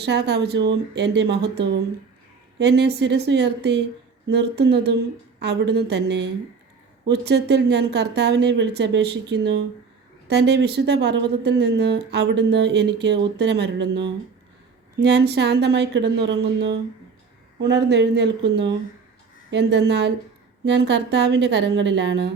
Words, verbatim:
രക്ഷാകവചവും എൻ്റെ മഹത്വവും. എന്നെ ശിരസ്സുയർത്തി നിർത്തുന്നതും അവിടുന്ന് തന്നെ. ഉച്ചത്തിൽ ഞാൻ കർത്താവിനെ വിളിച്ചപേക്ഷിക്കുന്നു. തൻ്റെ വിശുദ്ധ പർവ്വതത്തിൽ നിന്ന് അവിടുന്ന് എനിക്ക് ഉത്തരമരുളുന്നു. ഞാൻ ശാന്തമായി കിടന്നുറങ്ങുന്നു, ഉണർന്നെഴുന്നേൽക്കുന്നു. എന്തെന്നാൽ ഞാൻ കർത്താവിൻ്റെ കരങ്ങളിലാണ്.